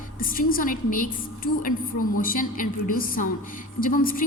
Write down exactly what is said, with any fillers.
The strings on it makes to and fro motion and produce sound. जब हम string